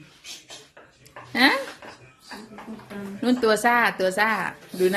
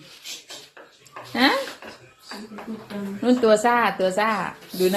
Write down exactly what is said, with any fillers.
ฮะนุ่นตัวซ่าตัวซ่าดูนะ